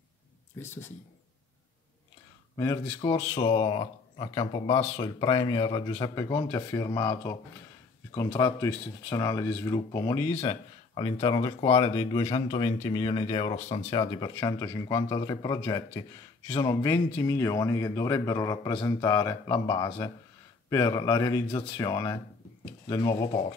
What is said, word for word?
Questo sì. Venerdì scorso a Campobasso il Premier Giuseppe Conte ha firmato il contratto istituzionale di sviluppo Molise, all'interno del quale dei duecentoventi milioni di euro stanziati per centocinquantatré progetti ci sono venti milioni che dovrebbero rappresentare la base per la realizzazione del nuovo porto.